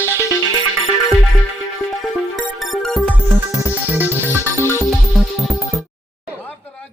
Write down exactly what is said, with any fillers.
(no speech)